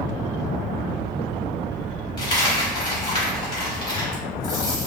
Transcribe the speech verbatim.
(no speech)